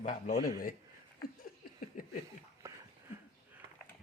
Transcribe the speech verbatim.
บาปร้อนเลย